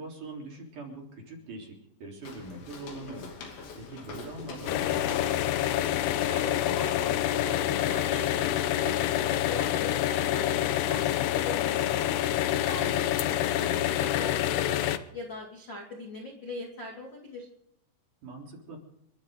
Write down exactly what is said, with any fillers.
Motivasyonum düşükken bu küçük değişiklikleri sürdürmekte zorlanıyorum. Peki böyle anlamda Ya da bir şarkı dinlemek bile yeterli olabilir. mantıklı.